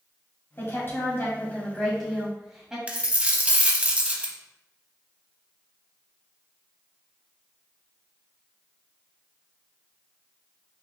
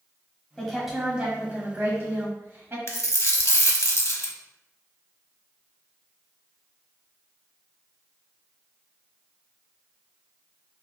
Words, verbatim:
They kept her on deck with them a great deal, and